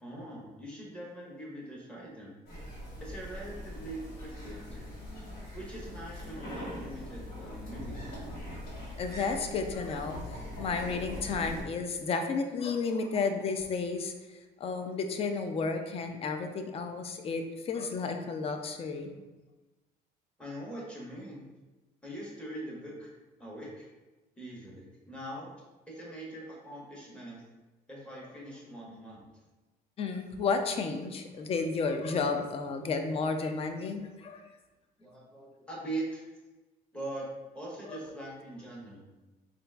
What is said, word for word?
Oh, you should definitely give it a try then. It's a relatively quick read, which is nice when you have limited uh, reading time. That's good to know. My reading time is definitely limited these days. Um, between work and everything else, it feels like a luxury. I know what you mean. I used to read a book a week easily. Now, it's a major accomplishment if I finish one a month. Mm, what changed? Did your job uh, get more demanding? A bit, but also just life in general.